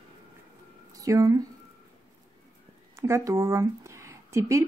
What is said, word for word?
Все. Готово. Теперь